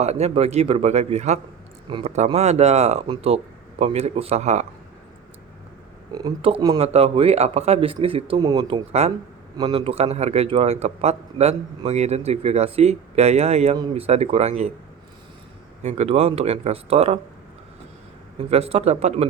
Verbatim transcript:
Manfaatnya bagi berbagai pihak. Yang pertama ada untuk pemilik usaha. Untuk mengetahui apakah bisnis itu menguntungkan, menentukan harga jual yang tepat, dan mengidentifikasi biaya yang bisa dikurangi. Yang kedua untuk investor. Investor dapat